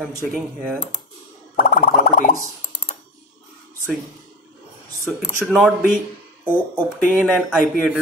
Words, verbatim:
I'm checking here in properties. So, so it should not be obtain an I P address